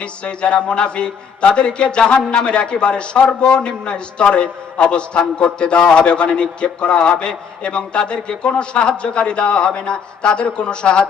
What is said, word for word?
নিশ্চয়ই যারা মুনাফিক তাদেরকে জাহান্নামের একেবারে সর্বনিম্ন স্তরে অবস্থান করতে দেওয়া হবে, ওখানে নিক্ষেপ করা হবে এবং তাদেরকে কোনো সাহায্যকারী দেওয়া হবে না, তাদের কোনো সাহায্য